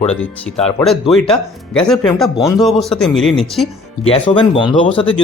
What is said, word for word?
করে দিচ্ছি। তারপরে দইটা গ্যাসের ফ্লেমটা বন্ধ অবস্থাতে মিলিয়ে নিচ্ছি। গ্যাস ওভেন বন্ধ অবস্থাতে